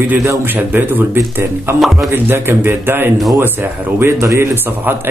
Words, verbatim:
الفيديو ده ومش هتبعته في البيت تاني. اما الراجل ده كان بيدعي ان هو ساحر وبيقدر يقلب صفحات